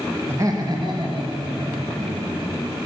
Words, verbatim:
(no speech)